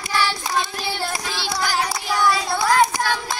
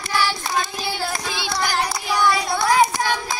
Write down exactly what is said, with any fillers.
Dance for the sea, for the